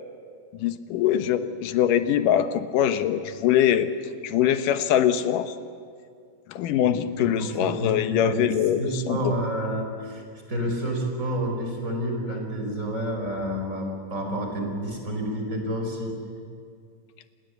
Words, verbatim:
dispo et je, je leur ai dit bah, comme quoi je, je, voulais, je voulais faire ça le soir. Du coup, ils m'ont dit que le soir, euh, il y avait Et le, le c'était le sport, sambo. euh, c'était le seul sport disponible à tes horaires, euh, par rapport à tes disponibilités toi aussi.